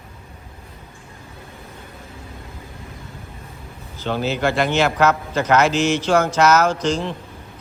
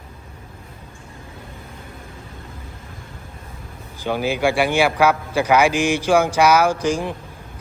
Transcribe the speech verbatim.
ช่วงนี้ก็จะเงียบครับจะขายดีช่วงเช้าถึง